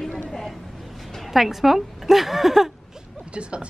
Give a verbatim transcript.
Thanks, Mum. You just got to